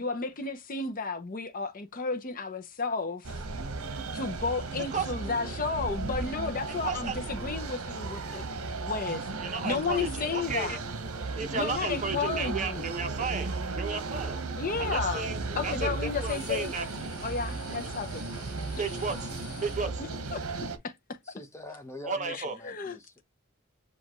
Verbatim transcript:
You are making it seem that we are encouraging ourselves to go into because, that show. But no, that's what I'm disagreeing with you with. The, with. No one is saying okay. that. If you're not encouraging them, we are, then we are fine. Then we are fine. Yeah. Saying, okay, they're doing the same thing. Oh yeah, let's stop it. Page what? Page what? Sister, I know you're